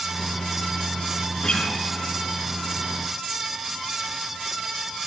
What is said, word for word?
(no speech)